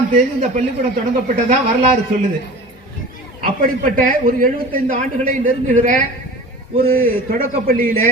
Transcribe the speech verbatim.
தேதி இந்த பள்ளிக்கூடம் தொடங்கப்பட்டதா வரலாறு சொல்லுது. அப்படிப்பட்ட ஒரு எழுபத்தைந்து ஆண்டுகளை நெருங்குகிற ஒரு தொடக்க பள்ளியில